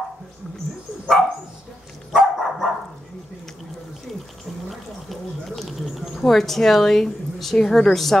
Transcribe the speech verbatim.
Poor Tilly. She hurt herself.